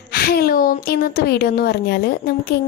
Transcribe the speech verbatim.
hello, ഇന്നത്തെ video എന്ന് പറഞ്ഞാൽ നമുക്ക്